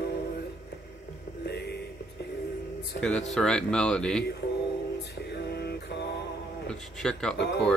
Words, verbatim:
Okay, that's the right melody. Let's check out the chorus.